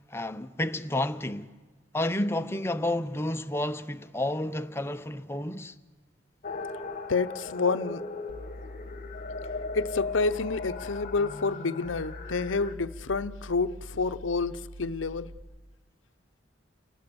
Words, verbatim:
Um, bit daunting. Are you talking about those walls with all the colorful holes? That's one. It's surprisingly accessible for beginner. They have different route for all skill level.